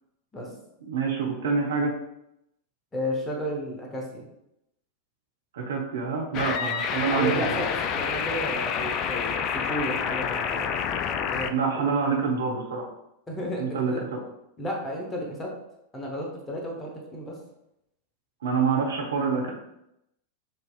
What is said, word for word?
بس. ماشي، وتاني حاجة؟ آه، شجر الأكاسيا. أكاسيا؟ ها، لا خلاص حرام عليك. لا ثواني ثواني، ده كده ال- السيكويا حاجة حاجة لا، حرام عليك الدور بصراحة. انت اللي لا كسبت. لا، انت اللي كسبت، انا غلطت في ثلاثة وانت غلطت في اتنين بس. ما انا ما اعرفش حوار الأكاسيا.